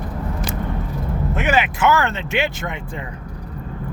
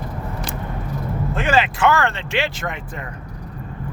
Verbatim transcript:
Look at that car in the ditch right there.